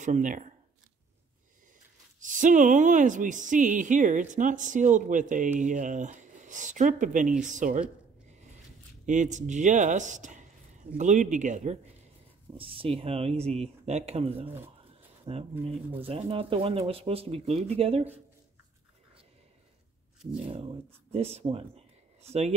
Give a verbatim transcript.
from there. So, as we see here, it's not sealed with a uh, strip of any sort. It's just glued together. Let's see how easy that comes out. That may, was that not the one that was supposed to be glued together? No, it's this one. So yeah.